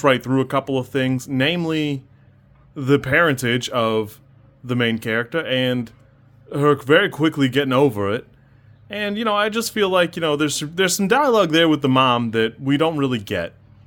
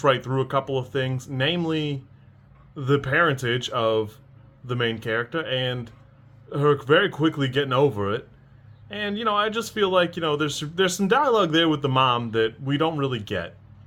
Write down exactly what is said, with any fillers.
right through a couple of things, namely the parentage of the main character and her very quickly getting over it. And, you know, I just feel like, you know, there's there's some dialogue there with the mom that we don't really get.